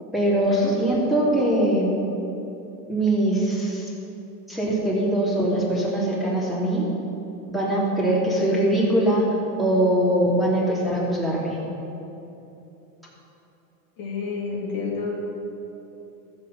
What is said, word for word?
pero siento que mis seres queridos o las personas cercanas a mí van a creer que soy ridícula o van a empezar a juzgarme. Okey, entiendo.